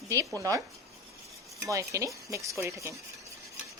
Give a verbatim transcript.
দি পুনৰ মই এইখিনি মিক্স কৰি থাকিম।